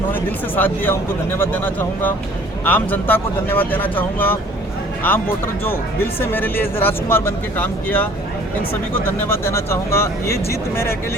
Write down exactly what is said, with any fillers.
उन्होंने दिल से साथ दिया, उनको धन्यवाद देना चाहूँगा। आम जनता को धन्यवाद देना चाहूँगा। आम वोटर जो दिल से मेरे लिए राजकुमार बन के काम किया, इन सभी को धन्यवाद देना चाहूँगा। ये जीत मेरे अकेले